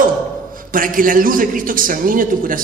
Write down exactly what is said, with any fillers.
para que la luz de Cristo examine tu corazón.